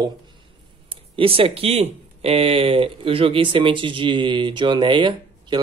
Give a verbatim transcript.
Esse aqui, é, eu joguei sementes de, de onéia, que